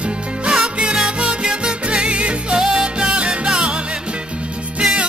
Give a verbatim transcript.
How can I forget the days, oh darling, darling, still